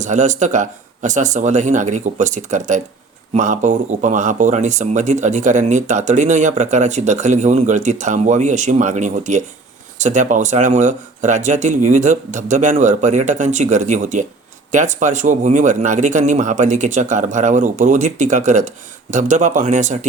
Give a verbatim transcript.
झालं असतं का, असा सवालही नागरिक उपस्थित करतायत. महापौर, उपमहापौर आणि संबंधित अधिकाऱ्यांनी तातडीनं या प्रकाराची दखल घेऊन गळती थांबवावी अशी मागणी होतीये. सध्या पावसाळ्यामुळं राज्यातील विविध धबधब्यांवर पर्यटकांची गर्दी होतीये. त्याच पार्श्वभूमीवर नागरिकांनी महापालिकेच्या कारभारावर उपरोधिक टीका करत धबधबा पाहण्यासाठी